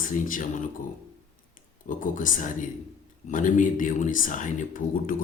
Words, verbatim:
ఆశ్రయించామనుకో, ఒక్కొక్కసారి మనమే దేవుని సహాయాన్ని పోగొట్టుకు